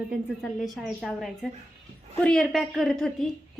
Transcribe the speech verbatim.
त्यांचं चाललंय शाळेचं आवरायचं. कुरिअर पॅक करत होती.